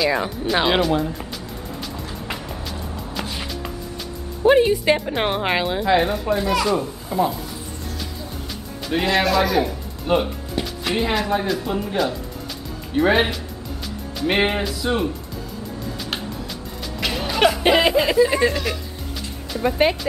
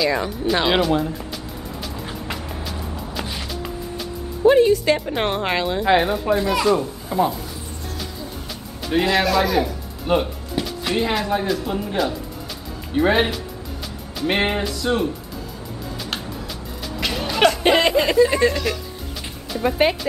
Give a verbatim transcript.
No. You're the winner. What are you stepping on, Harlan? Hey, let's play Miss Sue. Come on. Do your hands like this. Look. Do your hands like this. Put them together. You ready? Miss Sue. To perfect